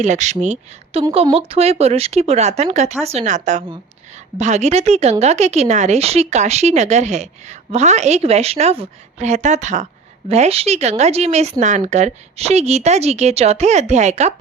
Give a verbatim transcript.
लक्ष्मी, तुमको मुक्त हुए पुरुष की पुरातन कथा सुनाता हूँ। भागीरथी गंगा के किनारे श्री काशी नगर है। वहाँ एक वैष्णव रहता था। वह श्री गंगा जी में स्नान कर श्री गीता जी के चौथे अध्याय का